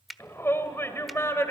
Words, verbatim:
(no speech)